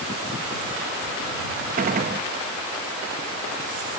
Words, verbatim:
(no speech)